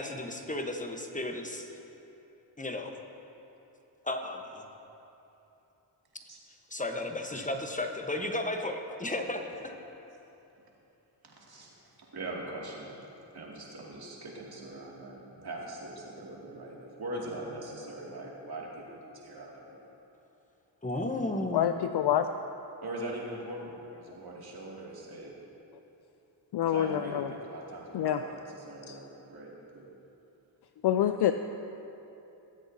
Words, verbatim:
message in the spirit that's in the spirit is, you know, uh, sorry, not a message, got distracted, but you got my point. Yeah, I have a question. I'm just, I'm just kicking this around. Half asleep, so right? Words are unnecessary. Like, why do people tear out? Ooh. Why do people what? Or is that even important? Is it more to show it or to say it? No, we're not going to. Yeah. Well, look at